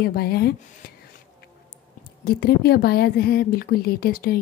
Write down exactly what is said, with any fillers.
Abaya है। जितने भी अबायाज हैं बिल्कुल लेटेस्ट है।